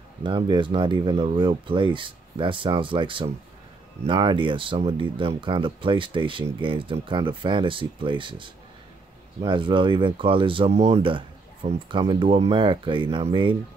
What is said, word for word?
Nambia is not even a real place. That sounds like some Narnia, some of the, them kind of PlayStation games, them kind of fantasy places. Might as well even call it Zamunda from Coming to America, you know what I mean?